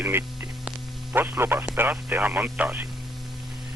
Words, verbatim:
filmiti. Voss lubas pärast teha montaaži.